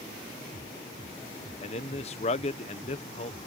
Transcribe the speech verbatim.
And in this rugged and difficult